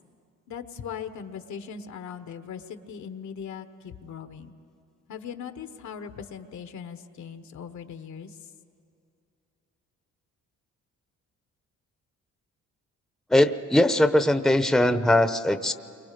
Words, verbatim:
That's why conversations around diversity in media keep growing. Have you noticed how representation has changed over the years? It, yes, representation has